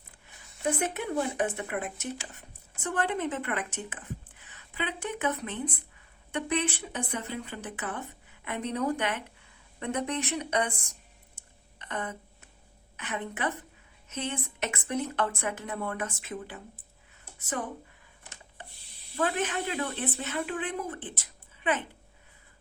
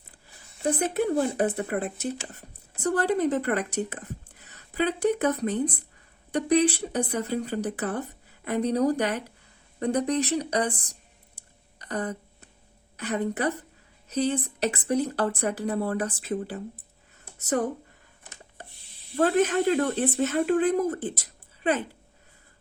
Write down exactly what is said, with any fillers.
The second one is the productive cough. So what do I mean by productive cough? Productive cough means the patient is suffering from the cough, and we know that when the patient is uh, having cough, he is expelling out certain amount of sputum. So what we have to do is we have to remove it, right?